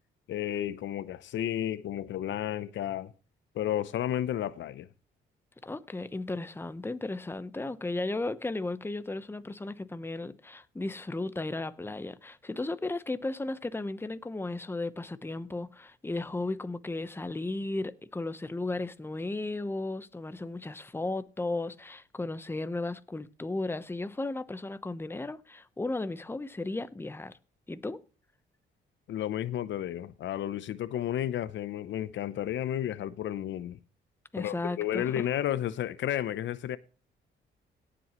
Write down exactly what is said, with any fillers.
eh, y como que así, como que blanca, pero solamente en la playa. Ok, interesante, interesante. Ok, ya yo veo que al igual que yo, tú eres una persona que también disfruta ir a la playa. Si tú supieras que hay personas que también tienen como eso de pasatiempo y de hobby, como que salir y conocer lugares nuevos, tomarse muchas fotos, conocer nuevas culturas. Si yo fuera una persona con dinero, uno de mis hobbies sería viajar. ¿Y tú? Lo mismo te digo, a los Luisito Comunica, sí, me, me encantaría a mí viajar por el mundo, pero si Exacto. tuviera el dinero, ese se- créeme que ese sería